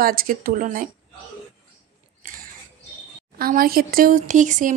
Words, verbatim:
আজকের তুলনায়। আমার ক্ষেত্রেও ঠিক সেম